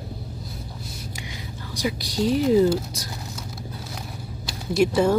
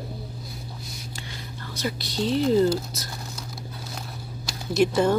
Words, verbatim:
Those are cute. Get those.